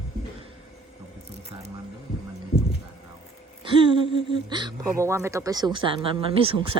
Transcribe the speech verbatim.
ต้องไปสงสารมันด้วยมันไม่สงสารเราพอบอกว่าไม่ต้องไปสงสารมันมันไม่สงสาร